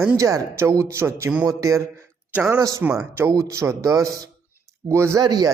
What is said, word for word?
અંજાર ચૌદસો ચુમ્મોતેર, ચાણસ્મા ચૌદસો દસ, ગોઝારિયા